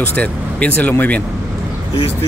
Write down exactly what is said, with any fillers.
Usted, piénselo muy bien. Este...